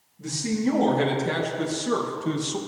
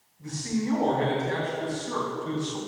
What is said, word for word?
The señor had attached the surf to his sword.